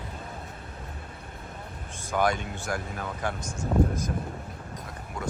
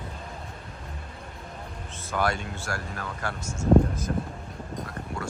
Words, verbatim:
Şu sahilin güzelliğine bakar mısınız arkadaşlar? Bakın burası